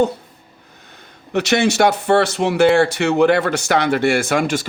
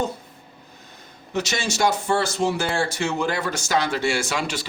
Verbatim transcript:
We'll change that first one there to whatever the standard is. I'm just